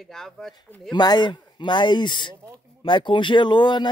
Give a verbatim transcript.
Pegava, tipo, mas, mas, mas congelou, né?